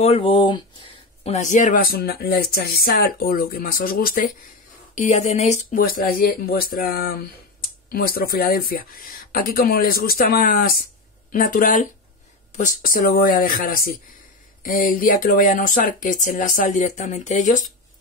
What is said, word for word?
polvo, unas hierbas, una, le echáis sal o lo que más os guste y ya tenéis vuestra, vuestra, vuestro Filadelfia. Aquí, como les gusta más natural, pues se lo voy a dejar así. El día que lo vayan a usar, que echen la sal directamente ellos